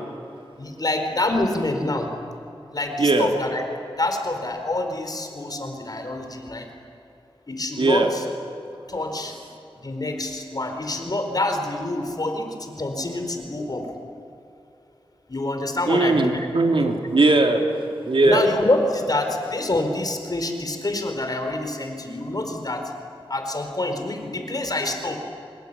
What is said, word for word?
like that movement now, like the stuff Yeah. that I, that stuff that all this whole something I don't gym, right? It should not Yeah. touch the next one. It should not. That's the rule for it to continue to go up. You understand what I mean? Mm, mm, yeah. Now Yeah. you notice that based on this screen, the screenshot that I already sent to you, you notice that at some point we, the place I stopped